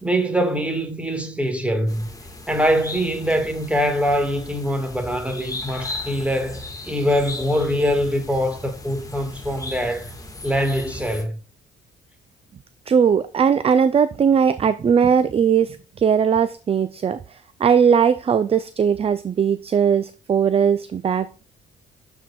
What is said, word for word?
makes the meal feel special. And I feel that in Kerala, eating on a banana leaf must feel uh, even more real because the food comes from that land itself. True, and another thing I admire is Kerala's nature. I like how the state has beaches, forests, back